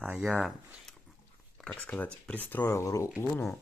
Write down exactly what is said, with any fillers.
а я, как сказать, пристроил Луну